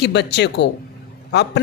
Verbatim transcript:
कि बच्चे को अपने